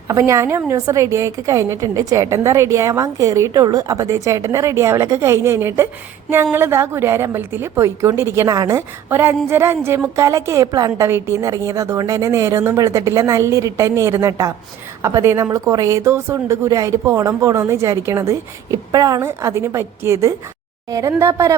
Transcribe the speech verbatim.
അപ്പം ഞാനും അമ്നൂസ് റെഡിയാക്കി കഴിഞ്ഞിട്ടുണ്ട്. ചേട്ടൻ എന്താ റെഡിയാവാൻ കയറിയിട്ടുള്ളൂ. അപ്പോൾ അതേ ചേട്ടൻ്റെ റെഡിയാവലൊക്കെ കഴിഞ്ഞ് കഴിഞ്ഞിട്ട് ഞങ്ങളിതാ ഗുരുവായൂർ അമ്പലത്തിൽ പോയിക്കൊണ്ടിരിക്കണതാണ്. ഒരു അഞ്ചര അഞ്ചേ മുക്കാലൊക്കെ ഏപ്പിളാണ് കേട്ടോ വീട്ടിൽ നിന്ന് ഇറങ്ങിയത്. അതുകൊണ്ട് തന്നെ നേരമൊന്നും വെളുത്തിട്ടില്ല, നല്ല ഇരുട്ട് തന്നെയായിരുന്നു കേട്ടോ. അപ്പോൾ അതേ നമ്മൾ കുറേ ദിവസം ഉണ്ട് ഗുരുവായൂർ പോകണം പോകണമെന്ന് വിചാരിക്കണത്. ഇപ്പോഴാണ് അതിന് പറ്റിയത്. വേറെന്താ പര